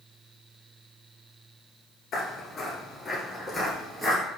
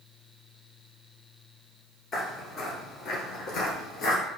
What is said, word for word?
(no speech)